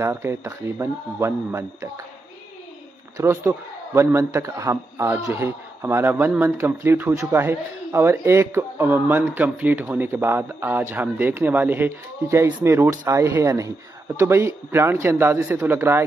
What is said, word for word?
इंतज़ार करें तकरीबन वन मंथ तक। तो दोस्तों वन मंथ तक हम आज जो है हमारा वन मंथ कंप्लीट हो चुका है और एक मंथ कंप्लीट होने के बाद आज हम देखने वाले हैं कि क्या इसमें रूट्स आए हैं या नहीं। तो भाई प्लांट के अंदाजे से तो लग रहा है